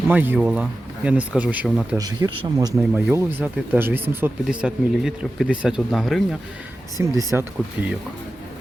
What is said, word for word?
Майола. Я не скажу, що вона теж гірша, можна і майолу взяти. Теж вісімсот п'ятдесят мілілітрів, п'ятдесят одна гривня, сімдесят копійок.